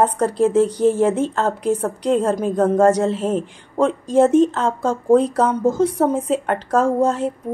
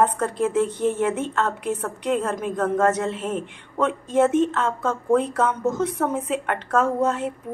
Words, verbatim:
प्रयास करके देखिए। यदि आपके सबके घर में गंगा जल है और यदि आपका कोई काम बहुत समय से अटका हुआ है,